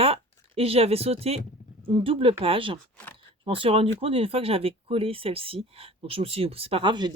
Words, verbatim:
Et j'avais sauté une double page. Je m'en suis rendu compte une fois que j'avais collé celle-ci. Donc je me suis dit, c'est pas grave, j'ai